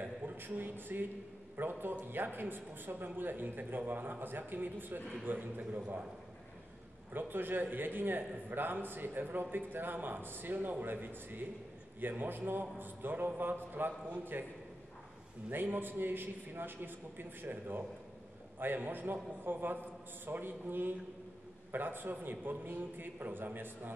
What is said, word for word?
určující pro to, jakým způsobem bude integrována a s jakými důsledky bude integrována. Protože jedině v rámci Evropy, která má silnou levici, je možno vzdorovat tlakům těch nejmocnějších finančních skupin všech dob a je možno uchovat solidní pracovní podmínky pro zaměstnance.